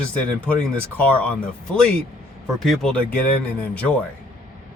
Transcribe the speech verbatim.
interested in putting this car on the fleet for people to get in and enjoy.